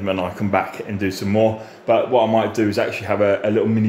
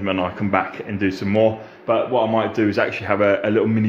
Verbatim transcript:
and I come back and do some more. But what I might do is actually have a, a little mini